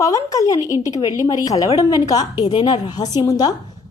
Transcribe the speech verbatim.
పవన్ కళ్యాణ్ ఇంటికి వెళ్లి మరి కలవడం వెనుక ఏదైనా రహస్యం ఉందా?